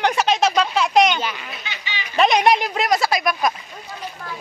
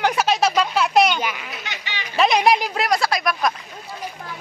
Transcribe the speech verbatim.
Magsakay ng bangka, te. Yeah. Dali na, libre masakay bangka.